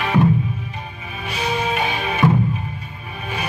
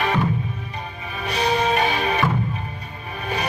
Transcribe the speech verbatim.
(no speech)